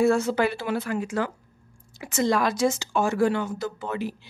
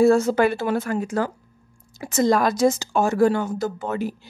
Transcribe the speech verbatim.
जसं पहिले तुम्हाला सांगितलं, it's a largest organ of the body.